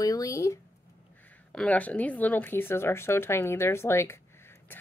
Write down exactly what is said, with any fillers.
oily. Oh my gosh, and these little pieces are so tiny. There's like